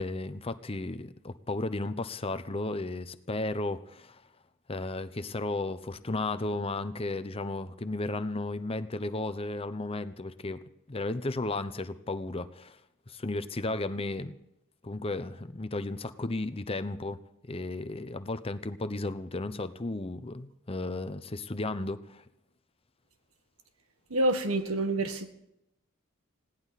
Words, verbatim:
E infatti ho paura di non passarlo e spero eh, che sarò fortunato, ma anche diciamo che mi verranno in mente le cose al momento, perché veramente ho l'ansia, ho paura. Questa università che a me comunque mi toglie un sacco di, di tempo e a volte anche un po' di salute. Non so, tu eh, stai studiando? Io ho finito l'università